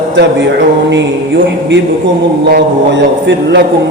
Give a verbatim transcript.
اتبعوني يحببكم الله ويغفر لكم